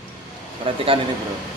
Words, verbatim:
Perhatikan ini bro.